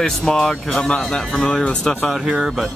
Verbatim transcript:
Smog because I'm not that familiar with stuff out here, but